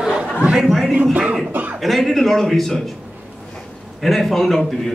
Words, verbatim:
Why, why do you hide it? And I did a lot of research. And I found out the real